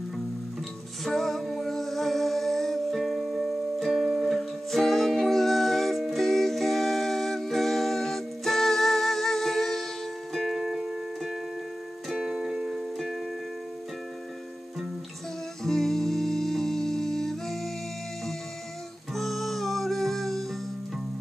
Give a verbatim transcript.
From where life, from where life began that day, the healing water